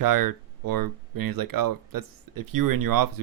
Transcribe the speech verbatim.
tired, or when he's like, oh, that's if you were in your office,